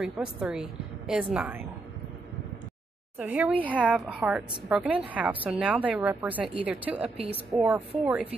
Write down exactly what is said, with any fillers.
three plus three is nine. So here we have hearts broken in half, so now they represent either two apiece or four if you